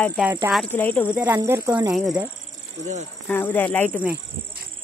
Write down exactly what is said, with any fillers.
Torch light उधर अंदर कौन है? उधर हाँ उधर लाइट में